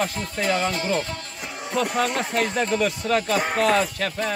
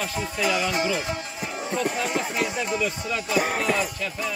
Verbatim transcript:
Başını üstə yağan qrop. Dostlarına səcdə qılır, sıra qafqaz, kəfər.